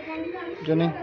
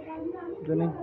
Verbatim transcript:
Johnny.